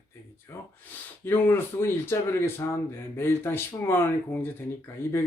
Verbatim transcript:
되겠죠. 이런 걸 쓰고 일자별로 계산하는데 매일당 십오만 원이 공제되니까 이백